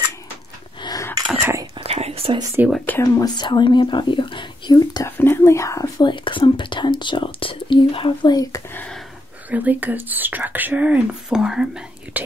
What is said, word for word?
Okay, okay, so I see what Kim was telling me about you. You definitely have like some potential to, you have like really good structure and form. You take